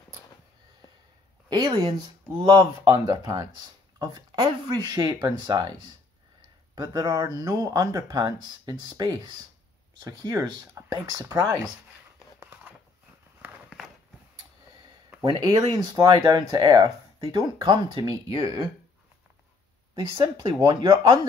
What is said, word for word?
Aliens love underpants of every shape and size, but there are no underpants in space. So here's a big surprise. When aliens fly down to Earth, they don't come to meet you. They simply want your underpants.